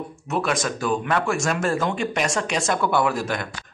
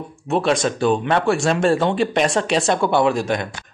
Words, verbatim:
वो कर सकते हो। मैं आपको एग्जाम्पल देता हूँ कि पैसा कैसे आपको पावर देता है।